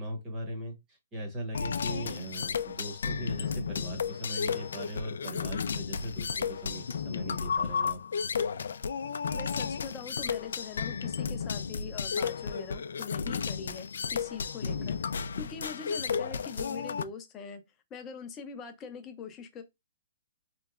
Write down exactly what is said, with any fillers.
चुनाव के बारे में या ऐसा लगे कि अ, दोस्तों की वजह से परिवार को समय नहीं दे पा रहे हो और परिवार की वजह से दोस्तों को समय समय नहीं दे पा रहे हो आप? मैं सच बताऊँ तो मैंने जो है ना वो किसी के साथ भी अ, बात जो है ना वो नहीं करी है इस चीज़ को लेकर, क्योंकि मुझे जो लगता है कि जो मेरे दोस्त हैं, मैं अगर उनसे भी बात करने की कोशिश कर